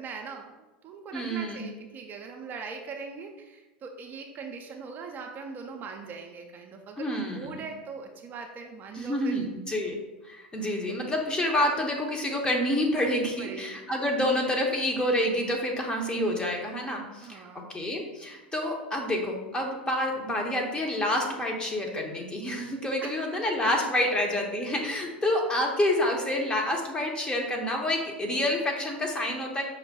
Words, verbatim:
है ना, तो उनको रखना चाहिए कि हुँ। ठीक है अगर हम लड़ाई करेंगे तो ये एक कंडीशन होगा जहाँ पे हम दोनों मान जाएँगे काइंड ऑफ अगर वो मूड है हुँ। तो अच्छी बात है, मान जाओ फिर। जी। जी, जी, मतलब शुरुआत तो देखो किसी को करनी ही पड़ेगी। पड़ेगी। अगर दोनों तरफ ईगो रहेगी तो फिर कहाँ से ही हो जाएगा, है ना? हाँ। ओके, तो अब देखो, अब बार बारी आती है लास्ट बाइट शेयर करने की। कभी-कभी होता है ना लास्ट बाइट रह जाती है। तो आपके हिसाब से लास्ट बाइट शेयर करना वो एक रियल अफेक्शन का साइन होता है?